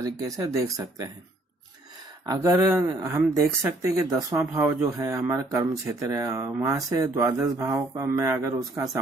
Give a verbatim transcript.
तरीके से देख सकते हैं। अगर हम देख सकते हैं कि दसवां भाव जो है हमारा कर्म क्षेत्र है, वहां से द्वादश भाव में अगर उसका